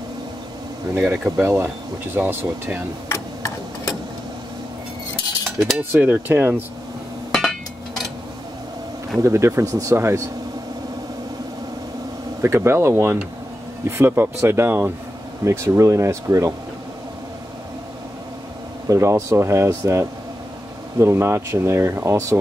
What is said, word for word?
And I got a Cabela, which is also a ten. They both say they're tens. Look at the difference in size. The Cabela one, you flip upside down, makes a really nice griddle. But it also has that little notch in there, also